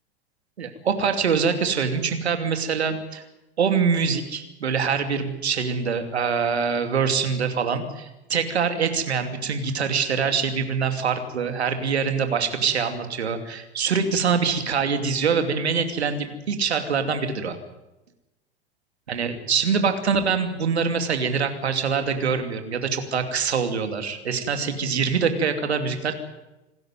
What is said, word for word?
Ya, o parçayı özellikle söyledim çünkü abi mesela o müzik böyle her bir şeyinde eee verse'ünde falan tekrar etmeyen bütün gitar işleri her şey birbirinden farklı. Her bir yerinde başka bir şey anlatıyor. Sürekli sana bir hikaye diziyor ve benim en etkilendiğim ilk şarkılardan biridir o. Hani şimdi baktığında ben bunları mesela yeni rock parçalarda görmüyorum ya da çok daha kısa oluyorlar. Eskiden sekiz yirmi dakikaya kadar müzikler